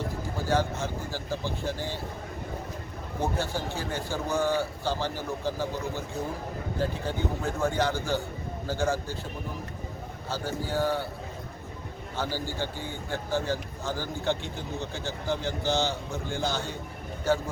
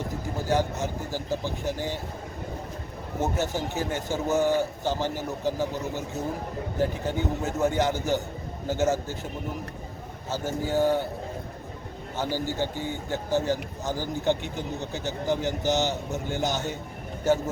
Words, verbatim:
स्थितीमध्ये आज भारतीय जनता पक्षाने मोठ्या संख्येने सर्व सामान्य लोकांना बरोबर घेऊन त्या ठिकाणी उमेदवारी अर्ज नगराध्यक्ष म्हणून आदरणीय आनंदी काकी जगताप यांचा आनंदी काकी चंदूकाका जगताप यांचा भरलेला आहे. त्याचबरोबर